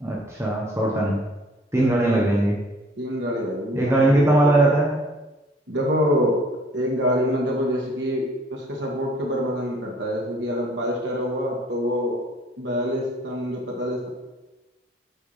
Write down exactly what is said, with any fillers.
अच्छा, सौ टन। तीन गाड़ियां लग जाएंगी। तीन गाड़ी लगेंगी। एक गाड़ी में कितना माल आ जाता है? देखो, एक गाड़ी में देखो जैसे कि उसके सपोर्ट के ऊपर डिपेंड करता है। जैसे कि अगर बालिस्टर हुआ तो वो बयालीस टन जो पैंतालीस